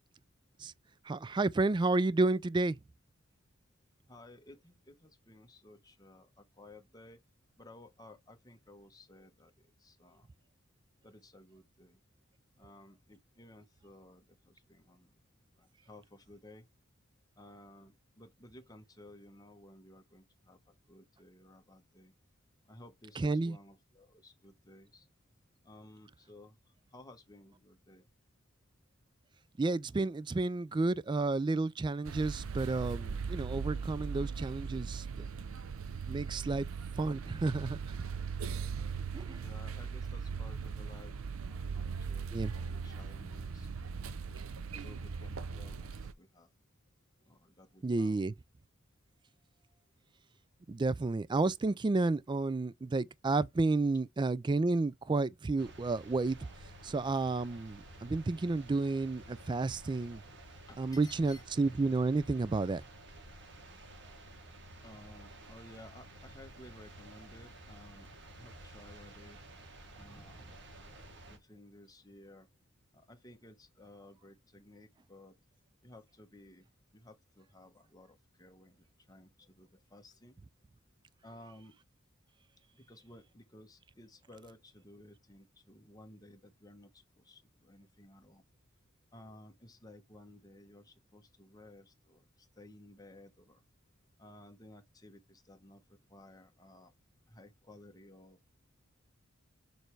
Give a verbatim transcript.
Hi, hi, friend. How are you doing today? Hi, it it has been such a, a quiet day, but I, w- I, I think I will say that it's uh, that it's a good day. Um, e even though there has been only like half of the day, um, but but you can tell, you know, when you are going to have a good day or a bad day. I hope this is Candy? one of those good days. Um, so how has been your day? Yeah, it's been it's been good. Uh, little challenges, but um, you know, overcoming those challenges makes life fun. Yeah, I guess that's part of the life, you know, managing Yeah. all the challenges and the different problems that we have or that we Yeah, yeah, found. yeah. Definitely. I was thinking on on like I've been uh, gaining quite few uh, weight, so um, I've been thinking on doing a fasting. I'm reaching out to see if you know anything about that. Uh, oh yeah, I, I highly recommend it. Um, I have tried it um, within this year. Uh, I think it's a great technique, but you have to be you have to have a lot of care when you're trying to do the fasting. Um, because what because it's better to do it into one day that you are not supposed to do anything at all. Um, it's like one day you're supposed to rest or stay in bed or uh, doing activities that not require uh, high quality of